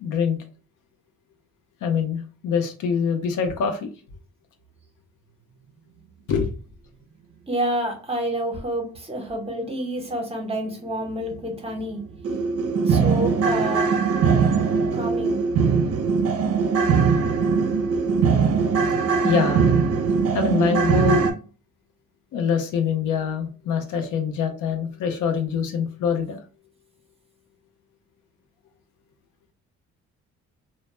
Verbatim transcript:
drink. I mean, best is uh, beside coffee. Yeah, I love herbs, herbal teas, or sometimes warm milk with honey. So uh, calming. Yeah, I mean, mango lassi in India, mustache in Japan, fresh orange juice in Florida.